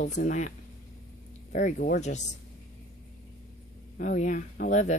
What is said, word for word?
in that. Very gorgeous. Oh yeah, I love that.